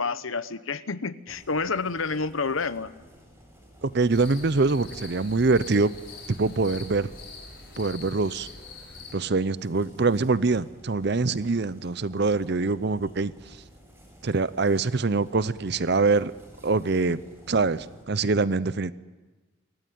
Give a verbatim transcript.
fácil, así que con eso no tendría ningún problema. Ok, yo también pienso eso porque sería muy divertido, tipo, poder ver, poder ver los, los sueños, tipo, porque a mí se me olvidan, se me olvidan enseguida. Entonces, brother, yo digo como que, ok, sería, hay veces que he soñado cosas que quisiera ver o que, ¿sabes? Así que también definitivamente.